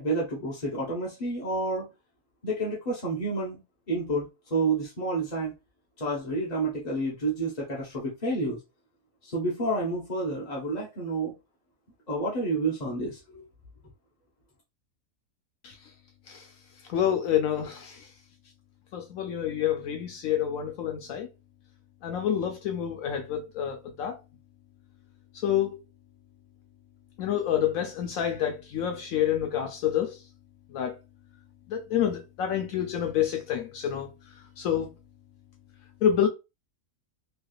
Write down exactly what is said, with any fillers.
whether to proceed autonomously or they can request some human input. So the small design choice very dramatically reduce the catastrophic failures. So before I move further, I would like to know uh, what are your views on this? Well, you know, first of all, you know, you have really shared a wonderful insight, and I would love to move ahead with, uh, with that. So, you know, uh, the best insight that you have shared in regards to this, that that you know th- that includes you know basic things, you know. So, you know, build